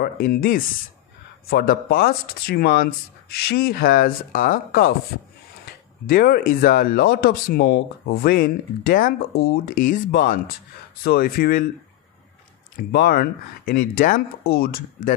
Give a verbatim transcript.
in this. For the past three months, she has a cough. There is a lot of smoke when damp wood is burnt. So if you will burn any damp wood, that